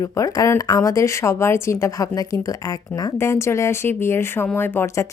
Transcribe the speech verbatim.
উপর, কারণ আমাদের সবার চিন্তা ভাবনা কিন্তু এক না। দেন চলে আসি বিয়ের সময় বরযাত্রী